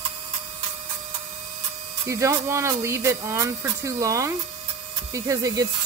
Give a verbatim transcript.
You don't want to leave it on for too long because it gets